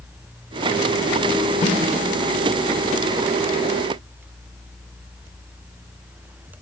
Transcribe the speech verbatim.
(no speech)